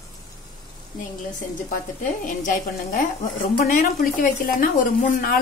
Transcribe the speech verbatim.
நீங்களும் செஞ்சு பார்த்துட்டு என்ஜாய் பண்ணுங்க. ரொம்ப நேரம் புளிக்க வைக்கலன்னா ஒரு மூணு நாள்